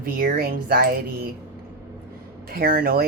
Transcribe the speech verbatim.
severe anxiety, paranoia.